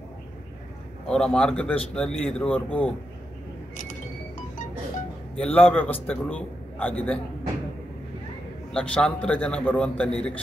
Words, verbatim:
ಅವರ ಮಾರ್ಗದರ್ಶನದಲ್ಲಿ ಇದುವರೆಗೂ ಎಲ್ಲ ವ್ಯವಸ್ಥೆಗಳು ಆಗಿದೆ. ಲಕ್ಷಾಂತರ ಜನ ಬರುವಂಥ ನಿರೀಕ್ಷೆ